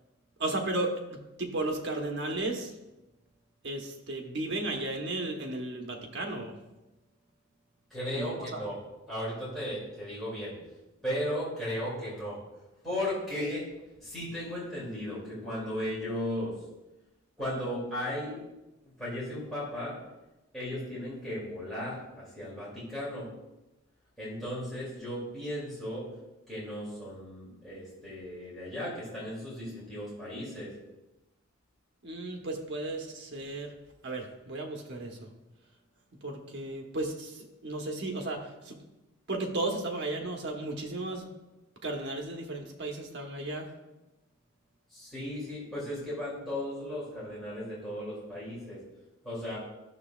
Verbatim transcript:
O sea, pero tipo los cardenales este, viven allá en el, en el Vaticano. Creo que no. Ahorita te, te digo bien. Pero creo que no. Porque sí tengo entendido que cuando ellos, cuando hay, fallece un papa, ellos tienen que volar hacia el Vaticano. Entonces yo pienso que no son este, de allá, que están en sus distintivos países. Mm, pues puede ser. A ver, voy a buscar eso. Porque, pues, no sé si, o sea, porque todos estaban allá, ¿no? O sea, muchísimos cardenales de diferentes países estaban allá. Sí, sí, pues es que van todos los cardenales de todos los países. O sea,